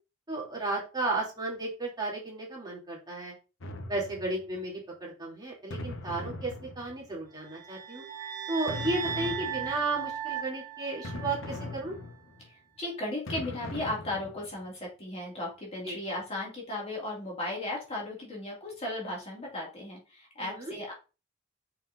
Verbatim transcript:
तो रात का आसमान देखकर तारे गिनने का मन करता है। वैसे गणित में मेरी पकड़ कम है, लेकिन तारों की असली कहानी ज़रूर जानना चाहती हूँ। तो ये बताइए कि बिना मुश्किल गणित के शुरुआत कैसे करूँ? जी, गणित के बिना भी आप तारों को समझ सकती हैं। जी। डॉक्यूमेंट्री, आसान किताबें और मोबाइल ऐप्स तारों की दुनिया को सरल भाषा में बताते हैं। हुँ, ऐप हुँ। से